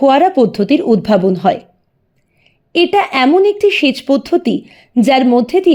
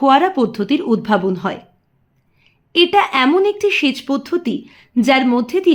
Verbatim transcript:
ফোয়ারা পদ্ধতির উদ্ভাবন হয়। এটা এমন একটি সেচ পদ্ধতি যার মধ্যে দিয়ে